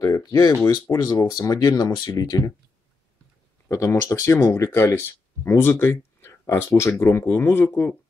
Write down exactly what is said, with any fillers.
работает. Я его использовал в самодельном усилителе, потому что все мы увлекались музыкой, а слушать громкую музыку